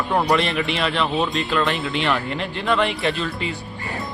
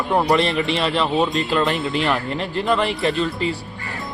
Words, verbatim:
ਢੋਣ ਵਾਲੀਆਂ ਗੱਡੀਆਂ ਜਾਂ ਹੋਰ ਵਹੀਕਲ ਰਾਹੀਂ ਗੱਡੀਆਂ ਆ ਰਹੀਆਂ ਨੇ, ਜਿਨ੍ਹਾਂ ਰਾਹੀਂ ਕੈਜੂਅਲਟੀਜ਼